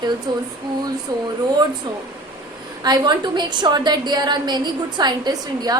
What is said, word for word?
So schools, so roads, so I want to make sure that there are many good scientists in India